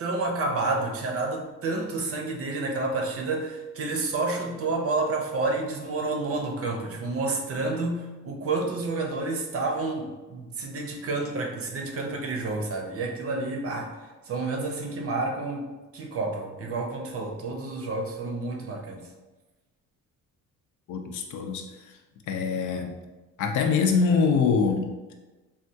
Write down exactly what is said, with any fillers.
tão acabado, tinha dado tanto sangue dele naquela partida que ele só chutou a bola para fora e desmoronou no campo, tipo, mostrando o quanto os jogadores estavam se dedicando para se dedicando para aquele jogo, sabe? E aquilo ali, bah, são momentos assim que marcam que Copa. Igual como tu falou, todos os jogos foram muito marcantes. Todos, todos. É, até mesmo.